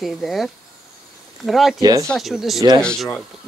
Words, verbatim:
there. Right yes, in Sachuda yes. Square.